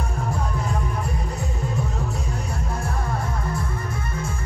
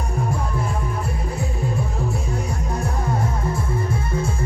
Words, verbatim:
(no speech)